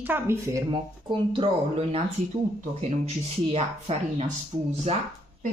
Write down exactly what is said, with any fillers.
Mi fermo, controllo innanzitutto che non ci sia farina sfusa